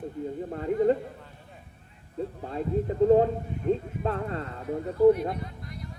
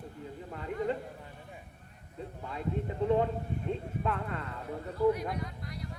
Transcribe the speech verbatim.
เสียงที่มาที่จะลึกลึกไปที่จตุรนต์พลิกบางอ่าโดนกระตุ้มครับ